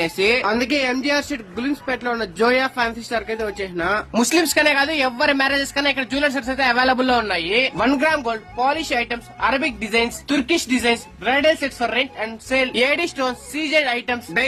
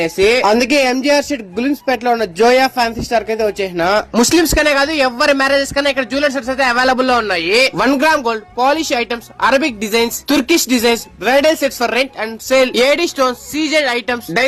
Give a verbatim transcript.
అందుకే ఎంజీఆర్ స్ట్రీట్ గులిన్స్ పేట్ లో ఉన్న జోయా ఫ్యాన్సీ స్టోర్ కి అయితే వచ్చేసిన. ముస్లిమ్స్ కనే కాదు ఎవరి మ్యారేజెస్ కన్నా ఇక్కడ జ్యువెలరీ సెట్స్ అయితే అవైలబుల్ లో ఉన్నాయి. One gram gold, polish items, Arabic designs, తుర్కిష్ designs, bridal sets for rent and sale, AD stones, CZ items,